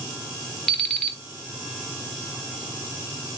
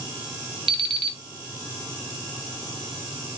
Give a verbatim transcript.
(no speech)